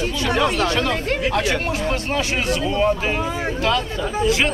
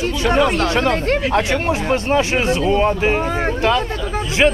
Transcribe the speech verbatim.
Шановні, шановні, а чому ж без нашої згоди, так, вже